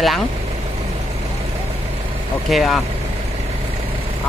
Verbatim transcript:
หลังโอเคอ่ะ